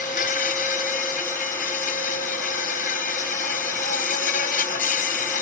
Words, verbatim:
(no speech)